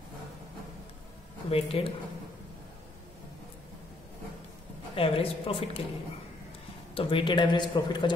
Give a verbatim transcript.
Weighted average profit के लिए। तो वेटेड एवरेज प्रॉफिट का जो